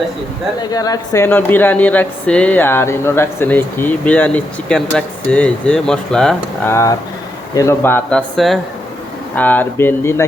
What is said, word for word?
জায়গা রাখছে এনো বিরিয়ানি রাখছে আর এনো রাখছে নাকি বিরিয়ানি চিকেন রাখছে এই যে মশলা আর এনো ভাত আছে আর বেলনি